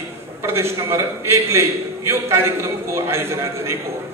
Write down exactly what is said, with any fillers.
प्रदेश नम्बर एक ले यो कार्यक्रमको आयोजना गरेको हो।